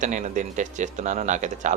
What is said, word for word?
నేను దీన్ని టెస్ట్ చేస్తున్నాను. నాకైతే చాలా